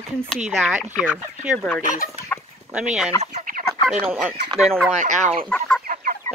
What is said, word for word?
You can see that. Here, here birdies. Let me in. They don't want they don't want out.